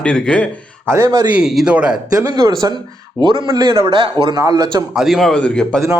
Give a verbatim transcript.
இருக்கு. அதே மாதிரி இதோட தெலுங்கு வெர்ஷன் ஒரு மில்லியனை விட ஒரு நாலு லட்சம் அதிகமாக வந்திருக்கு. பதினாறு